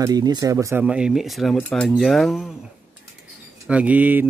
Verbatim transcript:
Hari ini saya bersama Emi serambut panjang lagi